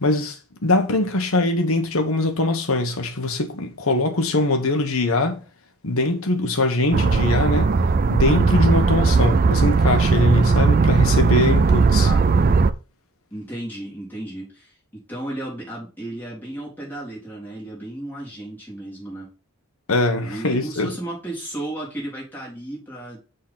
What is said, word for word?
mas dá para encaixar ele dentro de algumas automações. Acho que você co- coloca o seu modelo de I A dentro, do seu agente de I A, né? Dentro de uma automação. Você encaixa ele ali, sabe? Para receber inputs. Entendi, entendi. Então ele é, o be- a- ele é bem ao pé da letra, né? Ele é bem um agente mesmo, né? É, Não é como isso. se fosse uma pessoa que ele vai estar ali para